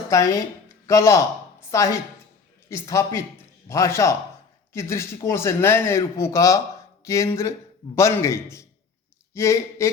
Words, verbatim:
ताएं कला, साहित्य, स्थापित भाषा की दृष्टिकोण से नए नए रूपों का केंद्र बन गई थी। ये एक